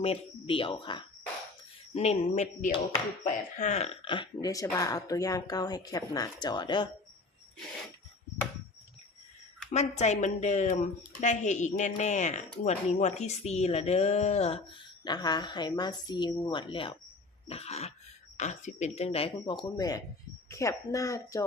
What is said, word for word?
เม็ดเดียวค่ะเน้นเม็ดเดียวคือแปดห้าอ่ะเดี๋ยวชบาเอาตัวอย่างเก้าให้แคปหน้าจอเด้อมั่นใจเหมือนเดิมได้เฮอีกแน่ๆงวดนี้งวดที่สี่ละเด้อนะคะให้มาสี่งวดแล้วนะคะอ่ะสิเป็นจังไดคุณพ่อคุณแม่แคปหน้าจอ